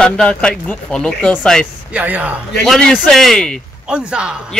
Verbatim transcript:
standard quite good for local size. Yeah, yeah. yeah What yeah. do you say? Onza. Yeah.